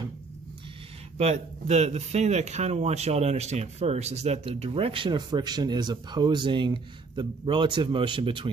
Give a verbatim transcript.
But the, the thing that I kind of want y'all to understand first is that the direction of friction is opposing the relative motion between